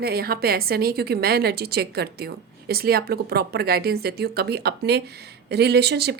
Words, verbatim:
यहाँ पे ऐसे नहीं, क्योंकि मैं एनर्जी चेक करती हूँ, इसलिए आप लोग को प्रॉपर गाइडेंस देती हूँ। कभी अपने रिलेशनशिप